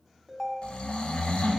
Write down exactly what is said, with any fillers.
(no speech)